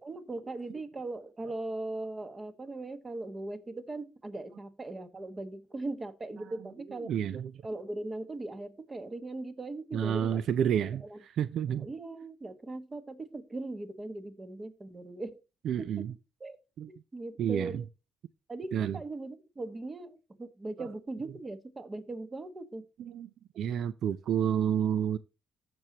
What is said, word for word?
enak loh Kak. Jadi kalau kalau apa namanya kalau gowes itu kan agak capek ya. Kalau bagiku kan capek gitu. Tapi kalau Iya. kalau berenang tuh di air tuh kayak ringan gitu aja sih badan Oh, nggak seger ya. kayak oh iya nggak kerasa tapi seger gitu kan. Jadi badannya seger Mm-mm. gitu. Iya. Tadi kakak Dan sebutnya hobinya hu- baca buku juga ya. Suka baca buku apa tuh? ya buku